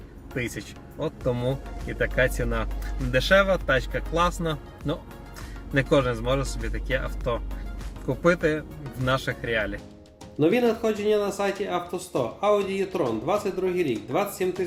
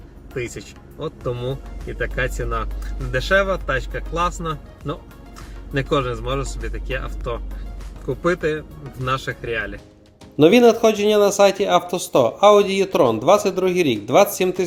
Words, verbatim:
тисяч. От тому і така ціна. Дешева, тачка класна, ну не кожен зможе собі таке авто купити в наших реаліях. Нові надходження на сайті Авто сто. Audi e-tron, двадцять другий рік, двадцять сім тисяч